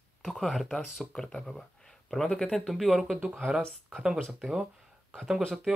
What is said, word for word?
दुख हरता सुख करता बाबा। परमात्मा कहते हैं तुम भी औरों का दुख हरा खत्म कर सकते हो, खत्म कर सकते हो